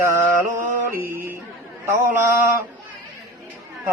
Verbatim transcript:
罗里到了。